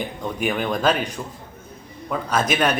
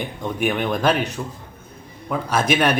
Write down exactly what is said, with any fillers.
અવધિ અમે વધારીશું, પણ આજે ને આજે